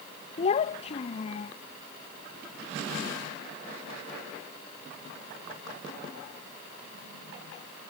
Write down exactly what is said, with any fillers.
Your turn.